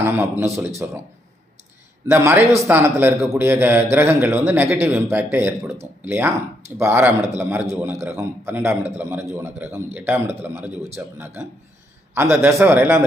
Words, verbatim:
ஸ்தானம் அப்படின்னு சொல்லி சொல்கிறோம். இந்த மறைவு ஸ்தானத்தில் இருக்கக்கூடிய க கிரகங்கள் வந்து நெகட்டிவ் இம்பேக்டை ஏற்படுத்தும் இல்லையா? இப்போ ஆறாம் இடத்துல மறைஞ்சு போன கிரகம், பன்னெண்டாம் இடத்துல மறைஞ்சு போன கிரகம், எட்டாம் இடத்துல மறைஞ்சு போச்சு அப்படின்னாக்கா அந்த தசை வரையில் அந்த